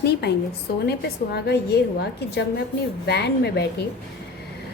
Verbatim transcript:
नहीं पाएंगे। सोने पे सुहागा ये हुआ कि जब मैं अपनी वैन में बैठी